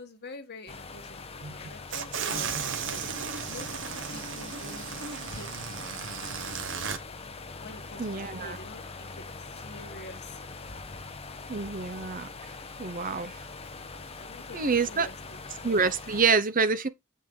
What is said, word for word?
It was very, very amazing for me. And I think when it Yeah. ended, it's serious. Yeah. Wow. I think it's I mean, it's not serious. seriously, yes, because if you